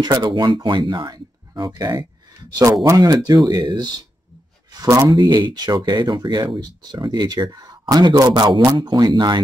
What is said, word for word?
try the one point nine. Okay, so what I'm going to do is from the h, okay, don't forget we start with the h here, I'm going to go about one point nine